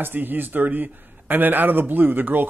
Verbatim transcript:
He's dirty. And then out of the blue, the girl